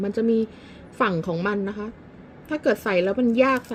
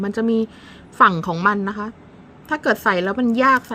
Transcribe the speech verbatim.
มันจะมีฝั่งของมันนะคะถ้าเกิดใส่แล้วมันยาก